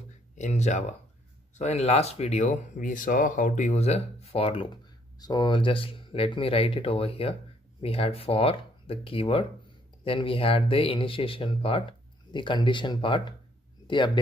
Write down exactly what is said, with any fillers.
in Java. So in last video we saw how to use a for loop. So just let me write it over here. We had for the keyword, then we had the initiation part, the condition part, the update